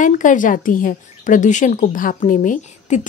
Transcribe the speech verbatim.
कर जाती हैं। प्रदूषण को भांपने में तितली